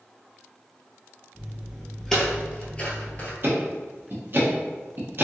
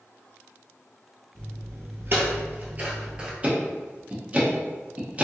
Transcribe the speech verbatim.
(no speech)